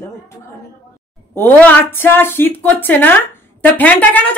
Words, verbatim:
ও আচ্ছা, শীত করছে না, তা ফ্যানটা কেন